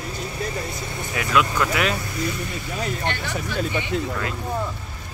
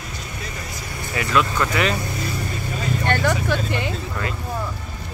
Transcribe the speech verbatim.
Et de l'autre côté? Et de l'autre côté, oui.